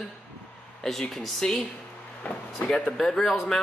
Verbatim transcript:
As you can see, so you got the bed rails mounted.